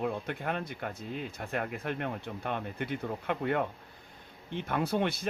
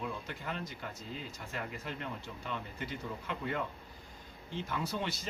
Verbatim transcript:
뭘 어떻게 하는지까지 자세하게 설명을 좀 다음에 드리도록 하고요. 이 방송을 시작